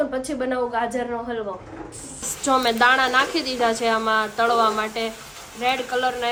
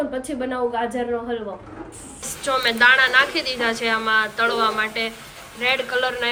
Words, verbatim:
પછી બનાવું ગાજરનો હલવો. જો મેં દાણા નાખી દીધા છે આમાં તળવા માટે. રેડ કલરના